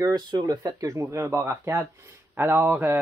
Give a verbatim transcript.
sur le fait que je m'ouvrais un bar arcade. Alors, euh,